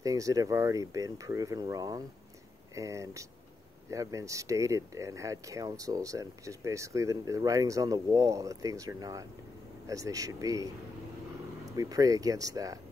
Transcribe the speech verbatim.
things that have already been proven wrong and have been stated and had counsels, and just basically the, the writing's on the wall that things are not as they should be. We pray against that.